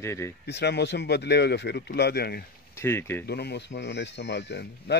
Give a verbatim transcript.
जी जी जिस तरह मौसम बदलेगा फिर उतो ला देंगे। ठीक है, दोनों मौसम में इस्तेमाल चाहिए।